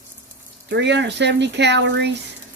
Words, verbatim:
three hundred seventy calories.